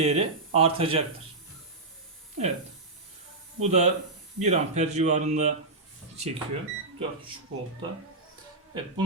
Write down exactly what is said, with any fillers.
değeri artacaktır. Evet. Bu da bir amper civarında çekiyor. dört buçuk voltta. Evet.